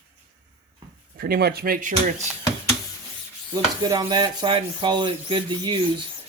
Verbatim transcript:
pretty much make sure it's looks good on that side and call it good to use.